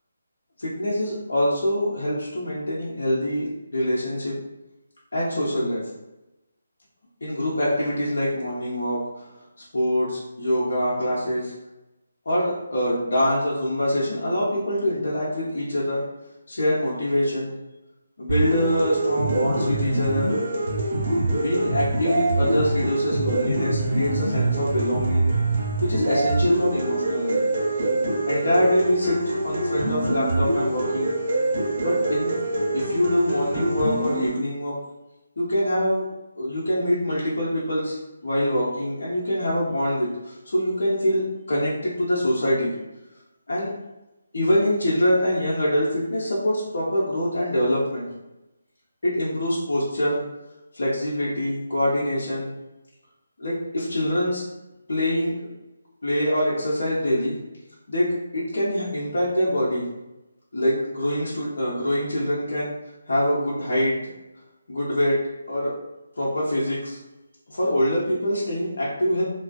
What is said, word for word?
Fitness is also helps to maintaining healthy relationship and social life. In group activities like morning walk, sports, yoga classes, or uh, dance or Zumba session allow people to interact with each other, share motivation, build uh, strong bonds with each other. Being active with others reduces loneliness, creates a sense of belonging, which is essential for emotional health. Entire day we sit on front of laptop and working, but in if you do morning walk or evening walk, you can have you can meet multiple people while walking, and you can have a bond with, so you can feel connected to the society. And even in children and young adults, fitness supports proper growth and development. It improves posture, flexibility, coordination. Like if children's playing play or exercise daily, they it can impact their body. Like growing stud- uh, growing children can have a good height, good weight, or proper physics. For older people, staying active help